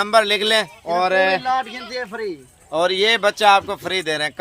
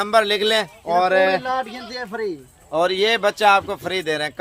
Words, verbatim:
Number लिख लें और फ्री और ये बच्चा आपको फ्री दे रहे हैं।